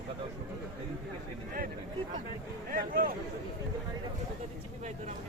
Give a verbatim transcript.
Hey, bro!